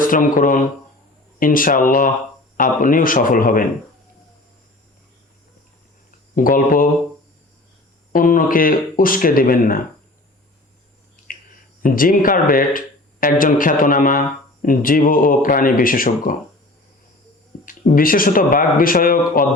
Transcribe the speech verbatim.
পরিশ্রম করুন, ইনশাআল্লাহ আপনিও সফল হবেন। গল্প, অন্যকে উস্কে দিবেন না। জিম কারবেট একজন খ্যাতনামা জীব ও প্রাণী বিশেষজ্ঞ, বিশেষত বাঘ বিষয়ক